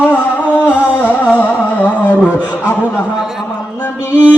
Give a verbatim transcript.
আবু লাহাব আমার নবী